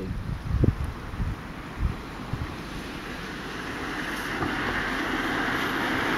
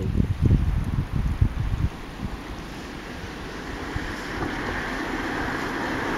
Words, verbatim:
(no speech)